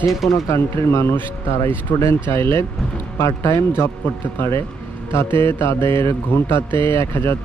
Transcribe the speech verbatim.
যে কোনো কান্ট্রির মানুষ তারা স্টুডেন্ট চাইলে পার্ট টাইম জব করতে পারে, তাতে তাদের ঘন্টাতে এক হাজার